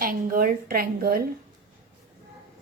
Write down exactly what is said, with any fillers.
angle, triangle,